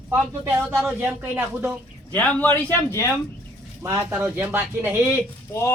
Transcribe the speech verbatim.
palm તો પેલો તારો જેમ કઈ નાખું દો જેમ વાળી છે એમ જેમ માં તારો જેમ બાકી નહીં